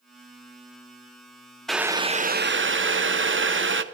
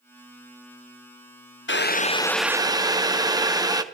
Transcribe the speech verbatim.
(no speech)